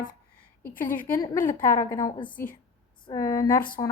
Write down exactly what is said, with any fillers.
ይቺ ልጅ ግን ምን ልታረግ ነው እዚህ ነርስ ሆና